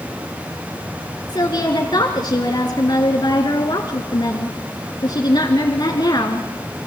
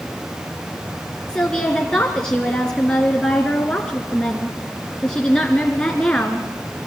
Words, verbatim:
Sylvia had thought that she would ask her mother to buy her a watch with the medal, but she did not remember that now.